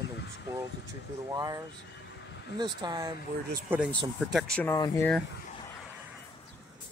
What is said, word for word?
and the squirrels that chew through the wires. And this time we're just putting some protection on here.